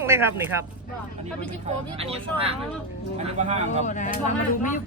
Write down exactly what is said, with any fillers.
เลยครับนี่ครับอันนี้ก็ห้างอันนี้ก็ห้างครับ